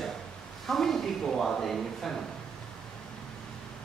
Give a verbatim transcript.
How many people are there in your family?